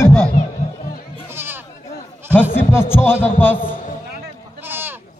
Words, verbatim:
खस्सी प्लस छह हजार पास